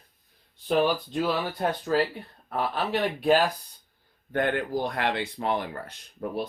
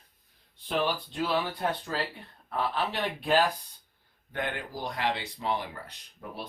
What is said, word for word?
So let's do it on the test rig. Uh, I'm going to guess that it will have a small inrush, but we'll